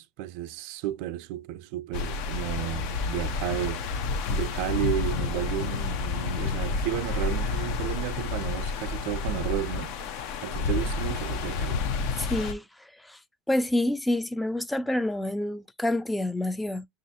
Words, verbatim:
pues es súper, súper, súper como viajar de Cali, nos va un, o sea, sí, bueno, realmente en Colombia acompañamos casi todo con arroz, ¿no? ¿A ti te gusta mucho? Porque Sí, pues sí, sí, sí me gusta, pero no en cantidad masiva.